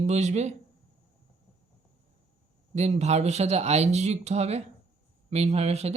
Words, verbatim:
বসবে, দেন ভার্বের সাথে আইএনজি যুক্ত হবে, মেইন ভার্বের সাথে